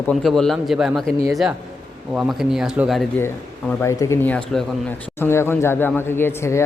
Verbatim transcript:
তপনকে বললাম যে ভাই আমাকে নিয়ে যা, ও আমাকে নিয়ে আসলো গাড়ি দিয়ে, আমার বাড়ি থেকে নিয়ে আসলো। এখন একসঙ্গে এখন যাবে, আমাকে গিয়ে ছেড়ে